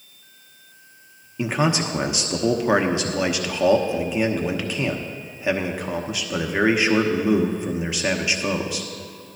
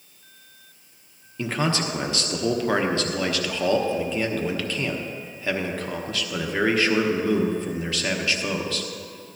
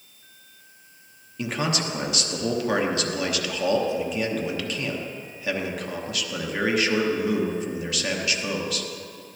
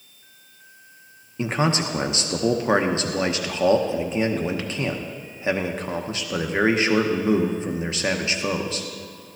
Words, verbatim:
In consequence, the whole party was obliged to halt and again go into camp, having accomplished but a very short remove from their savage foes.